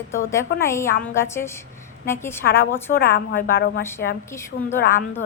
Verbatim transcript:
তো দেখো না এই আম গাছে নাকি সারা বছর আম হয়, বারো মাসে আম, কি সুন্দর আম ধরে।